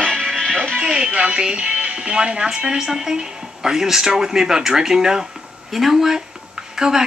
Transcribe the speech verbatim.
Okay, Grumpy. You want an aspirin or something? Are you going to start with me about drinking now? You know what? Go back.